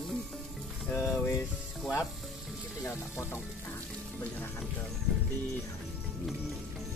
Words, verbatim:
Uh, wis kuat, tinggal tak potong kita, penyerahan ke peti. Hmm.